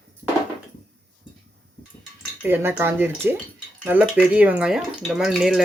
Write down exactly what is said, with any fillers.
எண்ணெய் காஞ்சிருச்சு. நல்லா பெரிய வெங்காயம் இந்த மாதிரி நீள